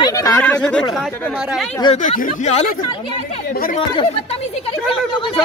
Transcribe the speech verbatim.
ये देखिए ये हालत है।